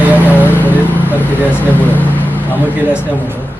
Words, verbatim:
या गावामध्ये उतार केले असल्यामुळं कामं केले असल्यामुळं